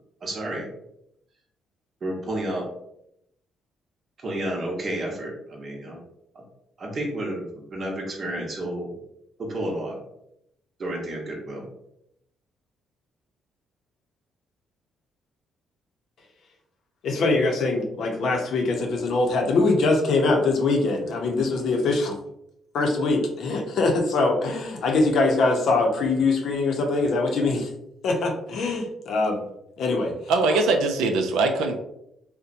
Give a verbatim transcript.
I'm sorry. For pulling out, pulling out an okay effort. I mean, I, I think with enough experience, he'll he'll pull it off. Dorothea Goodwill. It's funny you're saying like last week as if it's an old hat. The movie just came out this weekend. I mean, this was the official first week. So I guess you guys guys saw a preview screening or something. Is that what you mean? um, anyway. Oh, I guess I did see this. I couldn't